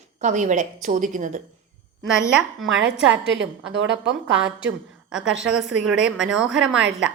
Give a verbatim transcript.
കവി ഇവിടെ ചോദിക്കുന്നത്. നല്ല മഴച്ചാറ്റലും അതോടൊപ്പം കാറ്റും കർഷക സ്ത്രീകളുടെ മനോഹരമായിട്ടുള്ള